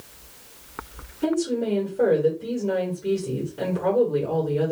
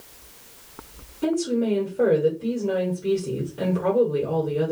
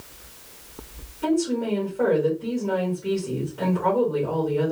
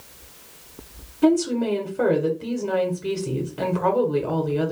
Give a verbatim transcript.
Hence we may infer that these nine species, and probably all the others,